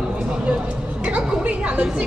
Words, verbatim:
你们鼓励一下，冷静。